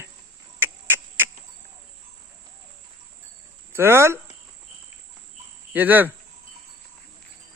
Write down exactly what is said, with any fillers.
चल ये जर